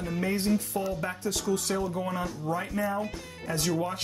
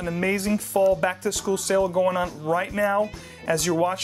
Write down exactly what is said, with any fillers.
An amazing fall back to school sale going on right now as you're watching.